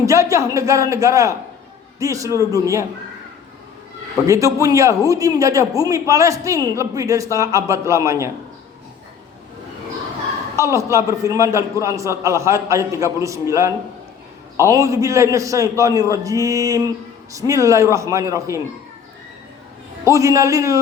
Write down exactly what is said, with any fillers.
menjajah negara-negara di seluruh dunia. Begitupun Yahudi menjajah bumi Palestina lebih dari setengah abad lamanya. Allah telah berfirman dalam Quran surat Al-Had ayat tiga puluh sembilan, A'udzubillahi minasyaitonirrajim. Bismillahirrahmanirrahim. Udzinalil